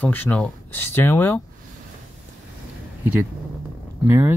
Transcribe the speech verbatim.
functional steering wheel. He did mirrors.